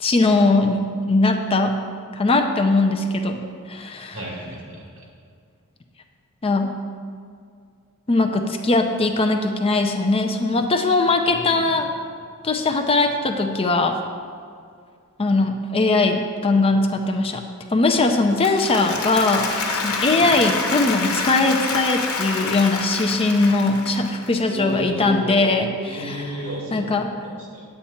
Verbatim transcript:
知能になったかなって思うんですけど。いや、うまく付き合っていかなきゃいけないですよね。その私もマーケターとして働いてた時は、あの、エーアイ ガンガン使ってました。てかむしろその前者が エーアイ どんどん使え使えっていうような指針の副社長がいたんで、なんか、